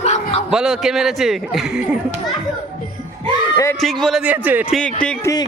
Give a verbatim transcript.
বলো কে মেরেছে? এ ঠিক বলে দিয়েছে, ঠিক ঠিক ঠিক।